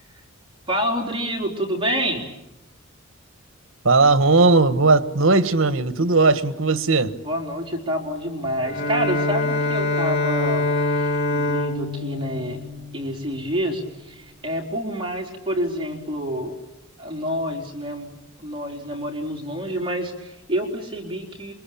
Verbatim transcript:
Fala, Rodrigo, tudo bem? Fala, Rômulo. Boa noite, meu amigo. Tudo ótimo com você? Boa noite, tá bom demais. Cara, sabe o que eu tava vendo aqui, né, esses dias? É, por mais que, por exemplo, nós, né, nós, né, moremos longe, mas eu percebi que